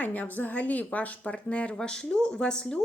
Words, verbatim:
Взагалі ваш партнер вас любить,